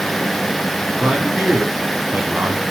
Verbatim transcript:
Right here, but not